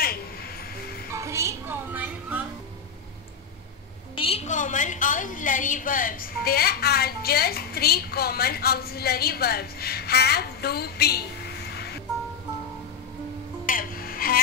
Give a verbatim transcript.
Three common uh, three common auxiliary verbs. There are just three common auxiliary verbs: have, do, be.